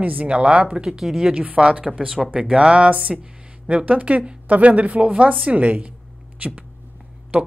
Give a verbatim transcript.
camisinha lá porque queria de fato que a pessoa pegasse, entendeu? Tanto que, tá vendo? Ele falou, vacilei. Tipo,